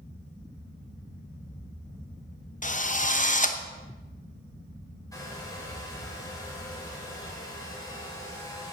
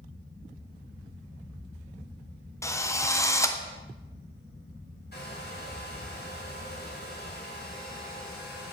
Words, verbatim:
(no speech)